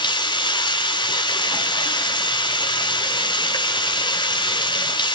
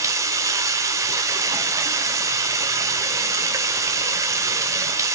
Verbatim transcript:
(no speech)